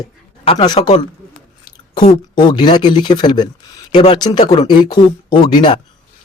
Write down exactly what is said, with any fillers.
আপনার সকল ক্ষোভ ও ঘৃণাকে লিখে ফেলবেন। এবার চিন্তা করুন এই ক্ষোভ ও ঘৃণা